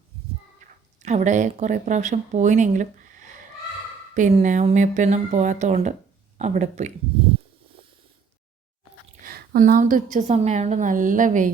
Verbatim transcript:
അവിടെ കുറേ പ്രാവശ്യം പോയിനെങ്കിലും പിന്നെ ഉമ്മയപ്പനും പോകാത്തതുകൊണ്ട് അവിടെ പോയി. ഒന്നാമത് ഉച്ച സമയമായതുകൊണ്ട് നല്ല വെയിൽ.